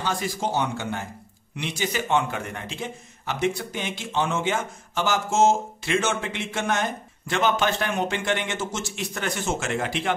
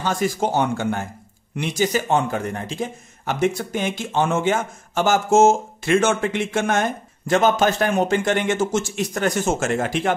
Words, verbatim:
यहां से इसको ऑन करना है, नीचे से ऑन कर देना है। ठीक है, आप देख सकते हैं कि ऑन हो गया। अब आपको थ्री डॉट पे क्लिक करना है। जब आप फर्स्ट टाइम ओपन करेंगे तो कुछ इस तरह से शो करेगा। ठीक है,